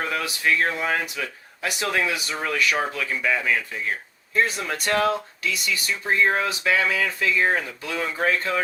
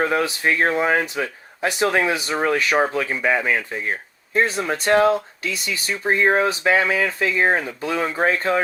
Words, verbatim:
for those figure lines, but I still think this is a really sharp-looking Batman figure. Here's the Mattel D C Superheroes Batman figure in the blue and gray color.